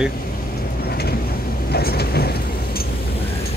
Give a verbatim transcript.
you.